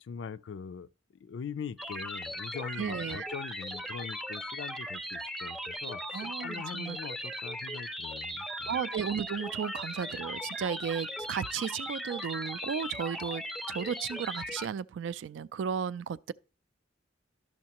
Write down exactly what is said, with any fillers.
정말 그 의미 있게 우정이 막 네. 발전이 되는 그런 또 시간도 될 수 있을 것 같아서 아 한번 해 정말 보시면 어떨까 생각이 들어요. 네. 아 네. 오늘 너무 조언 감사드려요. 진짜 이게 같이 친구도 놀고 저희도 저도 친구랑 같이 시간을 보낼 수 있는 그런 것들